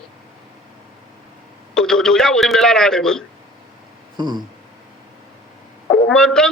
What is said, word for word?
òjòjò yàwó ní bẹ lára rẹ̀ mọ́. kò mọ tán